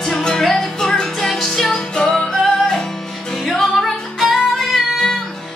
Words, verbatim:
till we're ready for protection, boy. You're